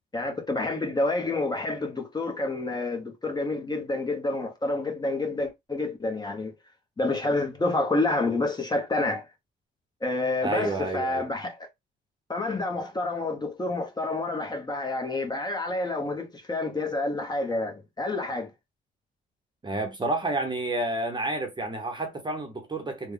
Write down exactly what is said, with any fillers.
يعني كنت بحب الدواجن وبحب الدكتور، كان الدكتور جميل جدا جدا ومحترم جدا جدا جدا يعني. ده مش شهادة الدفعة كلها، مش بس شهادتي أنا. آه، بس ايوه ايوه ايوه. فبحب، فمادة محترمة والدكتور محترم وأنا بحبها، يعني يبقى عيب عليا لو ما جبتش فيها امتياز، أقل حاجة يعني أقل حاجة. آه، بصراحة يعني آه، أنا عارف يعني هو حتى فعلا الدكتور ده كانت